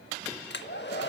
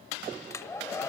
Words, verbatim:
(no speech)